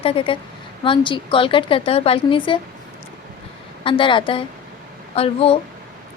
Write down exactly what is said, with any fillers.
कहकर वांग जी call cut करता है और बालकनी से अंदर आता है और वो